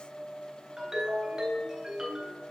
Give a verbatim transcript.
(no speech)